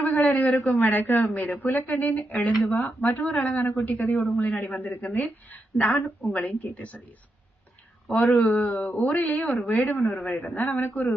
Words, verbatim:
அனைவருக்கும் வணக்கம். இது புலக்கண்ணின் எழுந்துவா மற்றொரு அழகான குட்டி கதையோடு உங்களை நாடி வந்திருக்கின்றேன். நான் உங்களையும் கேட்டு சதீஷ். ஒரு ஊரிலேயே ஒரு வேடுவன் ஒருவர் இருந்தான். அவனுக்கு ஒரு